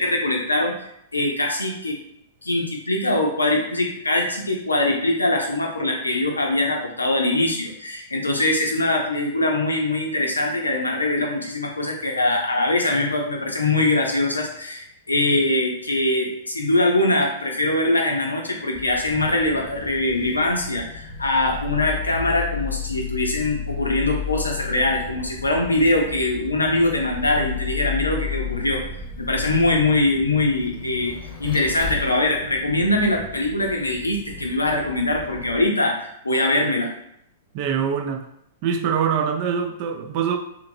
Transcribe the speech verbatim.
que recolectaron eh, casi que quintuplica o cuadriplica, casi que cuadriplica la suma por la que ellos habían apostado al inicio. Entonces es una película muy muy interesante que además revela muchísimas cosas que a, a la vez a mí me parecen muy graciosas, eh, que sin duda alguna prefiero verlas en la noche porque hacen más relevancia a una cámara como si estuviesen ocurriendo cosas reales, como si fuera un video que un amigo te mandara y te dijera mira lo que ocurrió. Me parece muy muy muy eh, interesante, pero a ver, recomiéndame la película que me dijiste que me ibas a recomendar porque ahorita voy a vérmela. De una. Luis, pero bueno, hablando de eso, vos